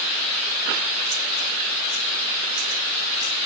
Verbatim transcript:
(no speech)